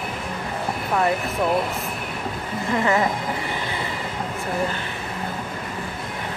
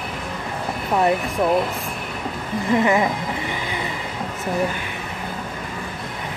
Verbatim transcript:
five souls. So yeah.